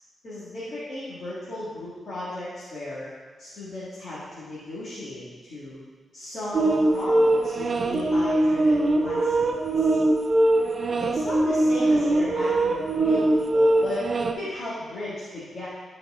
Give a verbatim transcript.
Because they create virtual group projects where students have to negotiate to solve problems with A I driven classmates. It's not the same as interacting with real people, but it could help bridge the gap